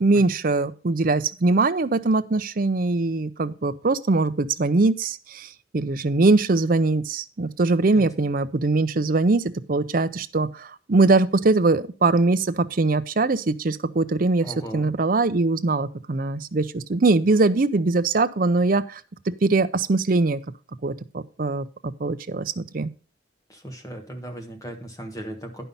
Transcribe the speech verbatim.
меньше уделять внимания в этом отношении и как бы просто, может быть, звонить или же меньше звонить. Но в то же время, я понимаю, буду меньше звонить. Это получается, что мы даже после этого пару месяцев вообще не общались, и через какое-то время я всё-таки Ага. набрала и узнала, как она себя чувствует. Не, без обиды, безо всякого, но я как-то переосмысление как какое-то по по по получилось внутри. Слушай, а тогда возникает на самом деле тако